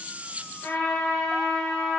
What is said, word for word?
(no speech)